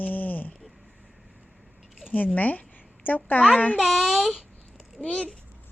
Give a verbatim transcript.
เห็นไหมเจ้ากา One day with